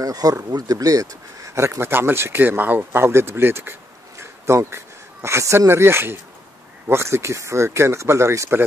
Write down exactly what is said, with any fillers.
حر ولد بلاد، راك ما تعملش كلام مع مع ولاد بلادك. دونك حسنا الرياحي وقت كيف كان قبل رئيس بلد